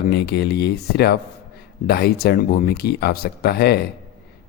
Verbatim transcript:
करने के लिए सिर्फ ढाई चरण भूमि की आवश्यकता है।